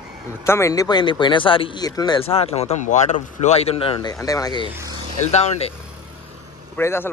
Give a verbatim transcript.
మొత్తం ఎండిపోయింది. పోయినసారి ఎట్లుండే తెలుసా, అట్లా మొత్తం వాటర్ ఫ్లో అవుతుండే ఉండే, అంటే మనకి వెళ్తూ ఉండే. ఇప్పుడైతే అసలు